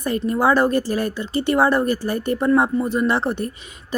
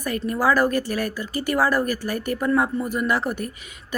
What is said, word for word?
साईडने वाढव घेतलेला आहे. तर किती वाढव घेतला आहे ते पण माप मोजून दाखवते. तर